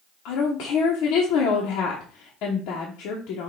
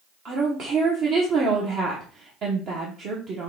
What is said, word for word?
I don't care if it is my old hat. And Bab jerked it on